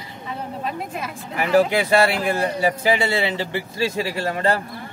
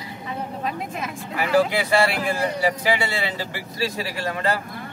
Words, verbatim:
And okay sir, இங்க left சைடுல ரெண்டு பிக் ட்ரீஸ் இருக்குல்ல மேடம்,